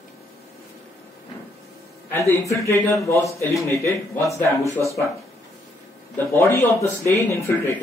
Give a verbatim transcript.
and the infiltrator was eliminated once the ambush was sprung. The body of the slain infiltrator